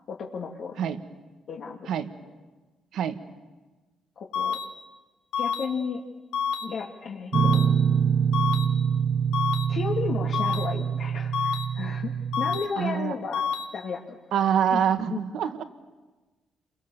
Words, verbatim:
男の子系なんです。はい。はい。ここ逆にいや、えー、強みもしない方がいいみたいな。何でもやるのがダメだと。ああ。